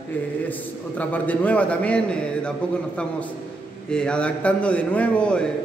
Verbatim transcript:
Eh, es otra parte nueva también, eh, de a poco nos estamos eh, adaptando de nuevo. Eh,